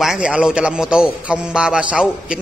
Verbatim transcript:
Bán thì alo cho Lâm Mô Tô không ba ba sáu chín